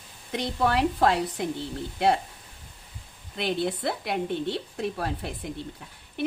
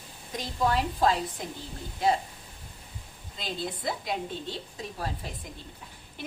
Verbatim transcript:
three point five centimeter. Radius two ന്റെയും three point five centimeter.